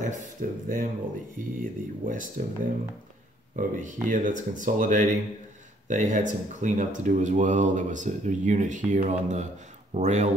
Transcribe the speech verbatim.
left of them, or the ear, the west of them, over here that's consolidating. They had some cleanup to do as well. There was a, a unit here on the rail